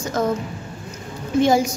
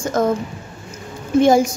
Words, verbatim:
Uh, we also